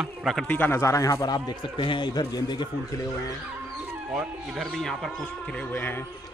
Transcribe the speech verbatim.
प्रकृति का नज़ारा यहाँ पर आप देख सकते हैं। इधर गेंदे के फूल खिले हुए हैं और इधर भी यहाँ पर पुष्प खिले हुए हैं।